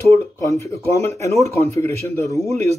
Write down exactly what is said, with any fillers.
cathode common anode configuration, the rule is